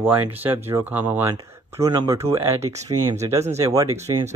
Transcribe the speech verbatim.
y-intercept zero comma one. Clue number two, at extremes. It doesn't say what extremes.